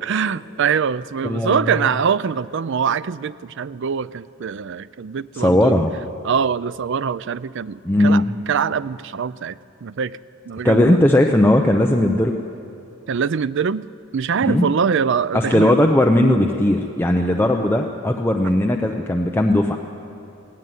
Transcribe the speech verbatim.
ايوه بس بس هو كان ف- هو كان غلطان، ما هو عاكس بنت مش عارف جوه، كانت كانت بنت برضه. صورها. اه ولا صورها ومش عارف ايه، كان كان امم. كان علقه بنت حرام ساعتها، انا فاكر انا طب انت راجل. شايف ان هو كان لازم يتضرب؟ كان لازم يتضرب. مش عارف امم. والله، يا ده اصل الواد كان. اكبر منه بكتير، يعني اللي ضربه ده اكبر مننا كان كان بكام دفعة.